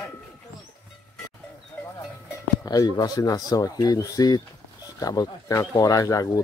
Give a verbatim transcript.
Aí, vacinação aqui no sítio. Os cabos têm a coragem da gota.